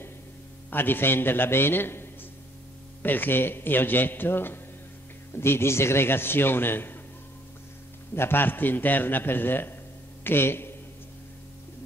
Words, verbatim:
a difenderla bene, perché è oggetto di disgregazione da parte interna, perché